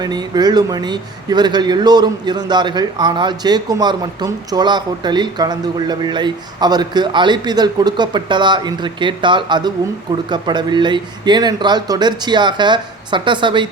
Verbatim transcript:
மணி, வேலுமணி இவர்கள் எல்லோரும் இருந்தார்கள். ஆனால் ஜெயக்குமார் மட்டும் சோழா ஹோட்டலில் கலந்து கொள்ளவில்லை. அவருக்கு அழைப்பிதழ் கொடுக்கப்பட்டதா என்று கேட்டால் அதுவும் கொடுக்கப்படவில்லை. ஏனென்றால் தொடர்ச்சியாக சட்டசபை